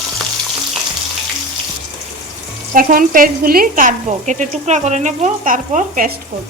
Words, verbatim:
এখন পেস্টগুলি কাটবো, কেটে টুকরা করে নেব, তারপর পেস্ট করব।